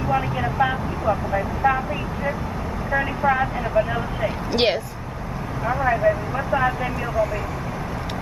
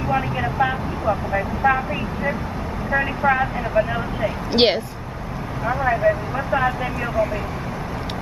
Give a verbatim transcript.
You want to get a five piece? Welcome, baby. Five piece chips, curly fries, and a vanilla shake. Yes. All right, baby. What size that meal gonna be?